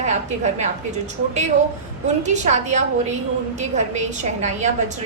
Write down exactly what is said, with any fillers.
आपके घर में आपके जो छोटे हो उनकी शादियां हो रही हो, उनके घर में शहनाइयाँ बज रही